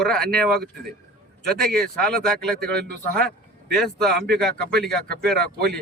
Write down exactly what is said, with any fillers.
ಅನ್ಯಾಯವಾಗುತ್ತಿದೆ. ಜೊತೆಗೆ ಸಾಲ ದಾಖಲಾತಿಗಳಲ್ಲೂ ಸಹ ದೇಶದ ಅಂಬಿಗ, ಕಬ್ಬಲಿಗ, ಕಬ್ಬೇರ, ಕೋಲಿ